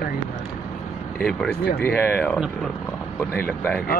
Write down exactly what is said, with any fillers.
यही परिस्थिति है और आपको नहीं लगता है कि